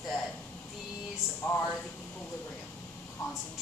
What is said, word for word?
that these are the equilibrium concentration.